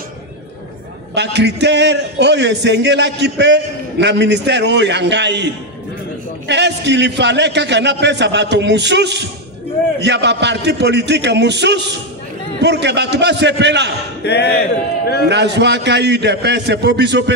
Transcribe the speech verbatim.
ba critère oyo esengela kipe na ministère oyo yangai. Est-ce qu'il fallait kaka na pesa bato mususu ya ba parti politique mususu pour que bato ba sepela? Nazwaka eu de pesa po biso